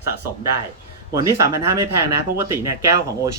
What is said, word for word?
สะสมได้ผลที่ สามพันห้าร้อย ไม่แพงนะปกติเนี่ยแก้วของโอชิ